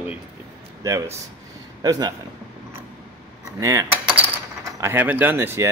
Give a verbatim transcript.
That was, that was nothing. Now, I haven't done this yet.